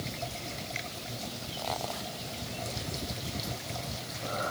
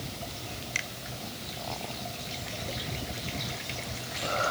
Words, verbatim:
(no speech)